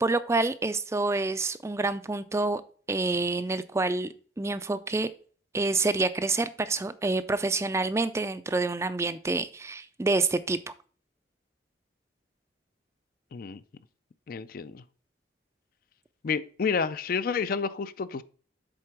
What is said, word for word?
Por lo cual, esto es un gran punto eh, en el cual mi enfoque eh, sería crecer perso- eh, profesionalmente dentro de un ambiente de este tipo. Ujú, entiendo. Mi- Mira, estoy revisando justo tus